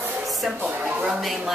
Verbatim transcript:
Simple, like romaine